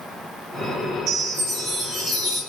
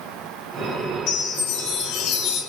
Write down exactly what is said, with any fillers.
(no speech)